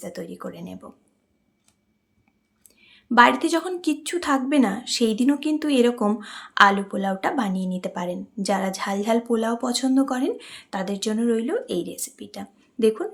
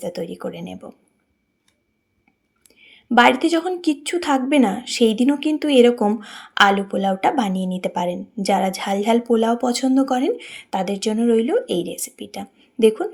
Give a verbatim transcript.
Pizza তৈরি করে নেব। বাড়িতে যখন কিচ্ছু থাকবে না সেই দিনও কিন্তু এরকম আলু পোলাওটা বানিয়ে নিতে পারেন। যারা ঝাল ঝাল পোলাও পছন্দ করেন তাদের জন্য রইল এই রেসিপিটা। দেখুন